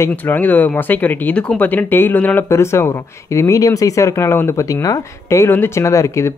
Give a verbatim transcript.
சொல்லுவாங்க. இது mosaic variety. இதுக்கும் பார்த்தீங்கன்னா டெயில் வந்து நல்லா பெருசாக வரும். இது மீடியம் சைஸாக இருக்கனால வந்து பார்த்தீங்கன்னா டெயில் வந்து சின்னதாக இருக்குது. இது